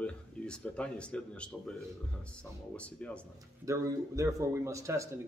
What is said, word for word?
И испытание, исследование, чтобы самого себя знать. Therefore, we must test and